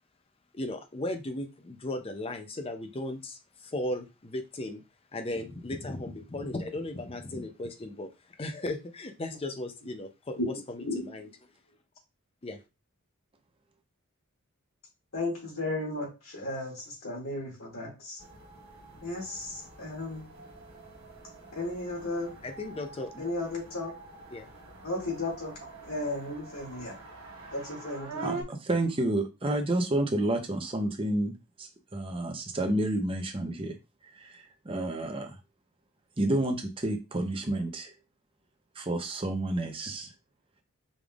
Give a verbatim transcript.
You know, where do we draw the line so that we don't fall victim and then later on be punished? I don't know if I'm asking a question, but that's just what's you know co- what's coming to mind. Yeah. Thank you very much, uh, Sister Mary, for that. Yes. Um. Any other I think Doctor. any other talk? Yeah. Okay, Doctor. Um. Yeah. Doctor Femi, go Uh, ahead. Thank you. I just want to latch on something uh, Sister Mary mentioned here. Uh, you don't want to take punishment for someone else.